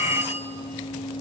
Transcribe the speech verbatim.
(no speech)